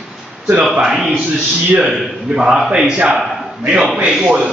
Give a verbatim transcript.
这个反应是吸热的，你就把它背下来。没有背过的。